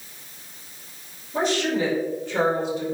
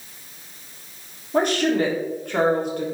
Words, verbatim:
Why shouldn't it, Charles?